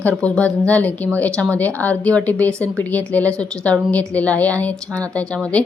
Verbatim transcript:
खरपूस भाजून झाले की मग याच्यामध्ये अर्धी वाटी बेसन पीठ घेतलेलं आहे, स्वच्छ चाळून घेतलेलं आहे आणि छान आता याच्यामध्ये